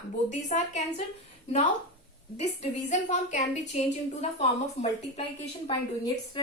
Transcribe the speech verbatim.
both these are cancelled. Now this division form can be changed into the form of multiplication by doing its